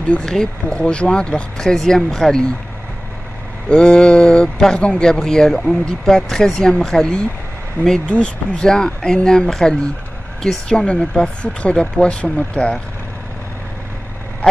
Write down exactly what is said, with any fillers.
degrés pour rejoindre leur treizième rallye. Euh, pardon Gabriel, on ne dit pas treizième rallye, mais douze plus un énième rallye. Question de ne pas foutre la poisse au motard.